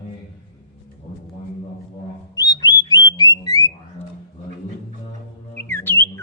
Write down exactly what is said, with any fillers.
Wa